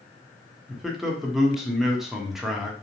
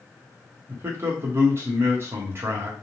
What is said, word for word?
I picked up the boots and mitts on the track.